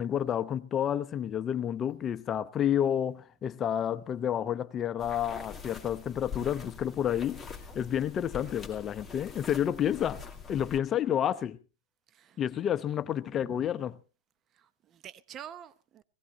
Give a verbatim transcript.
guardado con todas las semillas del mundo, que está frío, está pues debajo de la tierra a ciertas temperaturas, búsquelo por ahí. Es bien interesante, o sea, la gente en serio lo piensa, y lo piensa y lo hace. Y esto ya es una política de gobierno. De hecho,